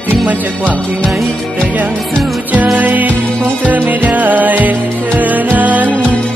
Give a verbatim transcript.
ถึงมันจะกว้างที่ไหนแต่ยังสู้ใจของเธอไม่ได้เธอนั้น